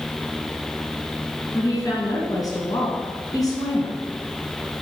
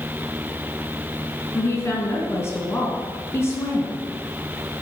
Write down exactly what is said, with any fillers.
When he found no place to walk, he swam.